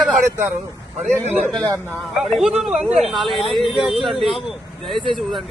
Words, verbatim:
పడేస్తారు దయచేసి ఊదండి.